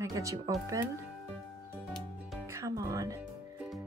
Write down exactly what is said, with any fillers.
Can I get you open? Come on.